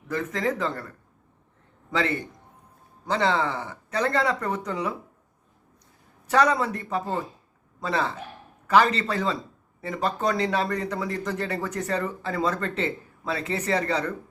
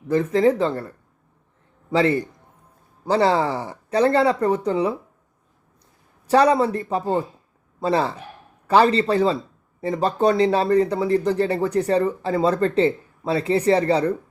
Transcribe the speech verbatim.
దొరికితేనే దొంగలు. మరి మన తెలంగాణ ప్రభుత్వంలో చాలామంది పాపం మన కాగిడి పైల్వాన్, నేను బక్కోడిని, నా మీద ఇంతమంది యుద్ధం చేయడానికి వచ్చేశారు అని మొరపెట్టే మన కేసీఆర్ గారు